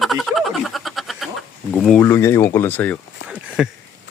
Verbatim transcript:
Gumulong niya, iwan ko lang sa'yo.